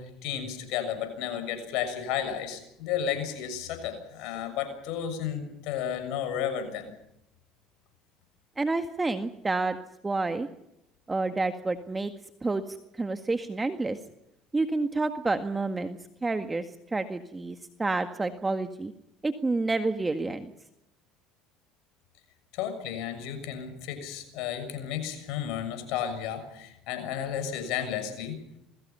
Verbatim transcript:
teams together but never get flashy highlights, their legacy is subtle, uh, but those in the know revere them. And I think that's why, or that's what makes sports conversation endless. You can talk about moments, careers, strategies, stats, psychology. It never really ends. Totally, and you can fix, uh, you can mix humor, nostalgia, and analysis endlessly.